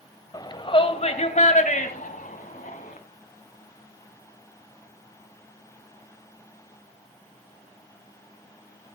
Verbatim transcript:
Oh, the humanities!